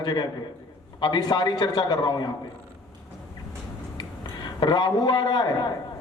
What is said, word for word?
जगह पे अभी सारी चर्चा कर रहा हूं यहाँ पे। राहु आ रहा है,